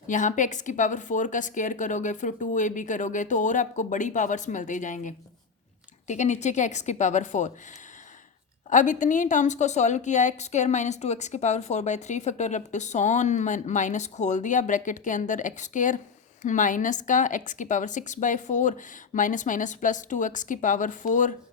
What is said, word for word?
यहाँ पे x की पावर फोर का स्क्वायर करोगे फिर टू ए बी करोगे तो और आपको बड़ी पावर्स मिलते जाएंगे, ठीक है। नीचे क्या x की पावर फोर। अब इतनी टर्म्स को सॉल्व किया, x square minus two x की power four by three factorial up to sworn minus खोल दिया, ब्रैकेट के अंदर एक्स स्क्वायर माइनस का एक्स की power six by four minus minus plus two x की पावर फोर